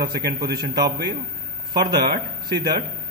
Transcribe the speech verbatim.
second position top view. For that, see that